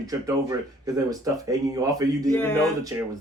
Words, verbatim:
You tripped over it because there was stuff hanging off it. You didn't yeah. even know the chair was